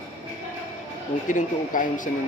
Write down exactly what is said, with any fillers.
Kung kinuntuo kayo sa